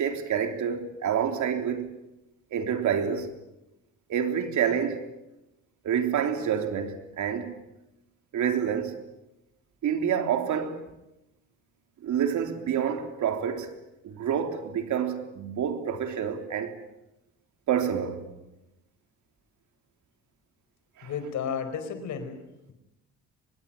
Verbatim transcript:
shapes character alongside with enterprises. Every challenge refines judgment and resilience. India often listens beyond profits. Growth becomes both professional and personal. With uh, discipline,